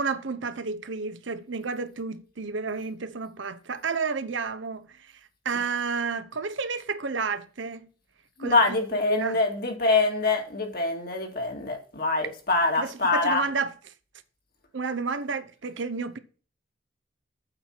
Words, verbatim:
una puntata di quiz, cioè, ne guardo tutti, veramente sono pazza. Allora vediamo, ah, come sei messa con l'arte? Con la Ma pittura? dipende, dipende, dipende, dipende. Vai, spara, Adesso ti faccio una spara. domanda, una domanda perché il mio